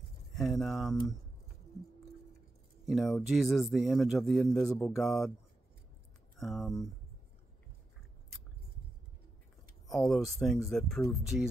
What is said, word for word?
And, um, you know, Jesus, the image of the invisible God. Um, all those things that prove Jesus.